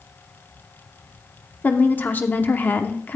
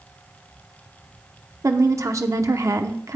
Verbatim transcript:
Suddenly Natasha bent her head,